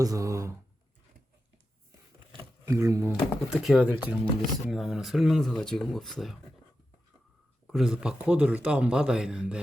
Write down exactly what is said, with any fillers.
그래서 이걸 뭐 어떻게 해야 될지는 모르겠습니다만 설명서가 지금 없어요. 그래서 바코드를 다운 받아야 했는데